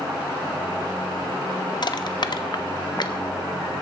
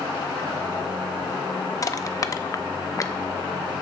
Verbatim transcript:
(no speech)